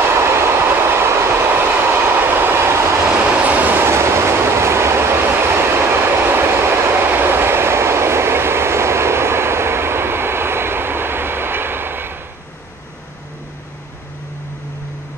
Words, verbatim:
(no speech)